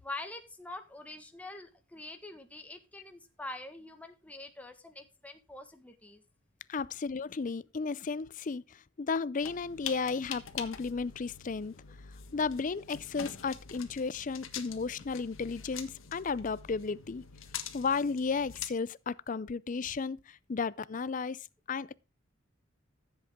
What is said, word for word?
While it's not original creativity, it can inspire human creators and expand possibilities. Absolutely. In essence, the brain and A I have complementary strength. The brain excels at intuition, emotional intelligence, and adaptability, while A I excels at computation, data analysis, and